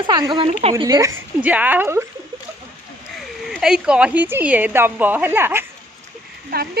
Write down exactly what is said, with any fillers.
सांग मान जा ए कही ये दब है